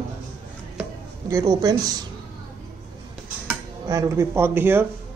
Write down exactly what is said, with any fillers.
Gate opens and it will be parked here.